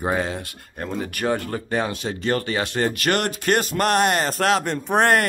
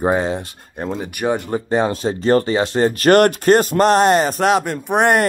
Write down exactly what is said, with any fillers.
grass. And when the judge looked down and said guilty, I said, "Judge, kiss my ass. I've been framed."